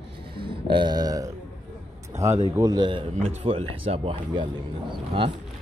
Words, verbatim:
آه هذا يقول مدفوع الحساب، واحد قال لي ها